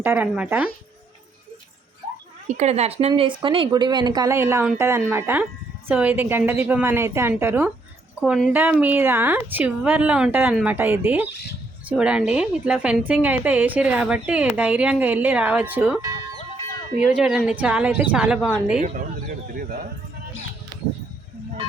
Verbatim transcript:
అంటారనమాట. ఇక్కడ దర్శనం చేసుకొని గుడి వెనకాల ఇలా ఉంటుంది అనమాట. సో ఇది గండదీపం అని అయితే అంటారు. కొండ మీద చివర్లో ఉంటుంది అనమాట. ఇది చూడండి, ఇట్లా ఫెన్సింగ్ అయితే వేసారు కాబట్టి ధైర్యంగా వెళ్ళి రావచ్చు. వ్యూ చూడండి, చాలా అయితే చాలా బాగుంది.